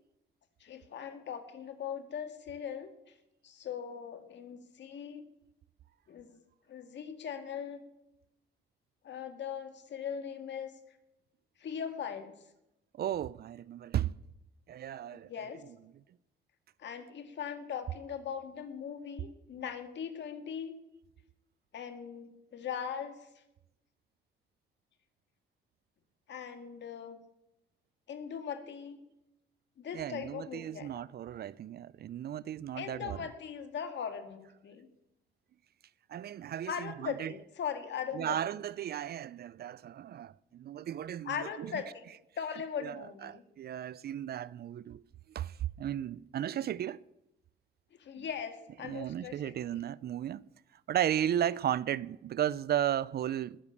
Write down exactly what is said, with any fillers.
If I'm talking about the serial, so in Z Z, Z channel, uh, the serial name is Fear Files. Oh, I remember it. Yeah, yeah, I, I did Yes. remember it. And if I'm talking about the movie ninety twenty and Raz and uh, Indumati, this Yeah, type of Indumati movie is I not horror, I think. Yeah, Indumati is not that horror. Indumati is the horror movie. I mean, have you seen Arundhati, Haunted? sorry, Yeah, Arundhati. Arundhati. Yeah, yeah, that- that's one. Uh, Indumati. What is Indumati? Arundhati, Tollywood yeah, uh, movie. yeah, I've seen that movie too. I mean, Anushka Shetty, na? Yes, Yeah, Anushka Anushka Shetty is in Shetty. that movie, na? But I really like Haunted because the whole